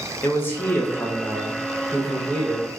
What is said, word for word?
It was he of Colorado who completed